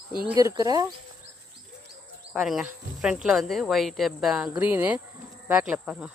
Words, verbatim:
இங்கே இருக்கிற பாருங்கள் ஃப்ரண்ட்டில் வந்து ஒயிட்டு பே க்ரீனு பேக்கில் பாருங்கள்